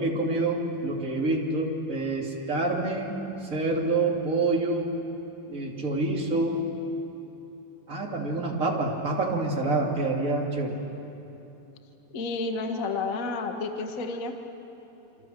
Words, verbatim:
He comido lo que he visto es carne, cerdo, pollo, eh, chorizo. Ah, también unas papas, papas con ensalada, quedaría chévere. ¿Y la ensalada de qué sería?